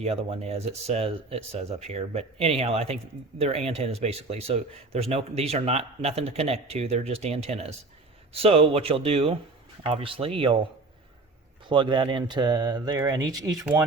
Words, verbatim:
the other one is. It says it says up here, but anyhow, I think they're antennas basically. So there's no, these are not nothing to connect to. They're just antennas. So what you'll do, obviously, you'll plug that into there, and each each one